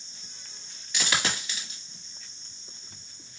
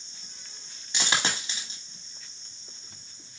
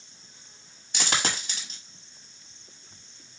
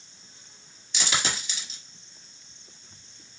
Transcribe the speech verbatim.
(no speech)